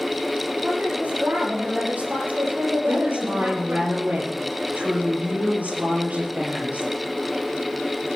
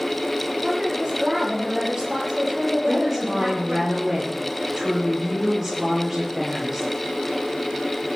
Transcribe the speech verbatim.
Let us line ran away to a review of Swanage Affairs.